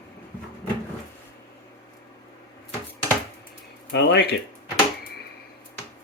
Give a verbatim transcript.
I like it.